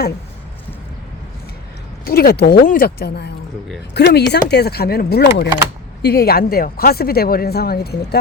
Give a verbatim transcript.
뿌리가 너무 작잖아요. 그러게요. 그러면 이 상태에서 가면 물러버려요. 이게 안 돼요. 과습이 돼버리는 상황이 되니까